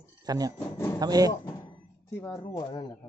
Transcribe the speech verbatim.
คันเนี้ยทำเองที่ว่ารั่วนั่นแหละครับ